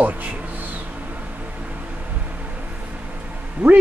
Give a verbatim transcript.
noches.